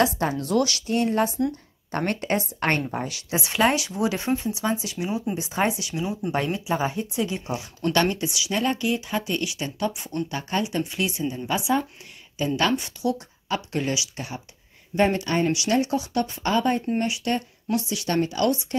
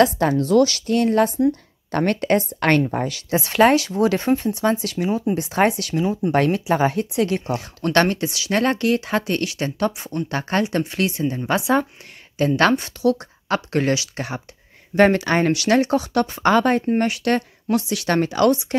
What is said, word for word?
es dann so stehen lassen, damit es einweicht. Das Fleisch wurde fünfundzwanzig Minuten bis dreißig Minuten bei mittlerer Hitze gekocht. Und damit es schneller geht, hatte ich den Topf unter kaltem fließendem Wasser, den Dampfdruck abgelöscht gehabt. Wer mit einem Schnellkochtopf arbeiten möchte, muss sich damit auskennen.